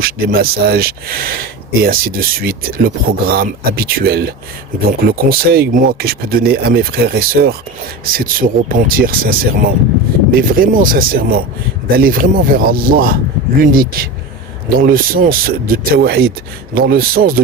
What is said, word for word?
des massages et ainsi de suite, le programme habituel. Donc le conseil, moi, que je peux donner à mes frères et sœurs, c'est de se repentir sincèrement, mais vraiment sincèrement, d'aller vraiment vers Allah, l'unique, dans le sens de tawhid, dans le sens de